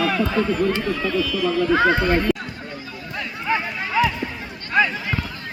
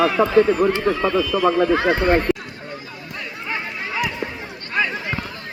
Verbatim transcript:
সবচেয়ে গর্বিত সদস্য বাংলাদেশ ন্যাশনাল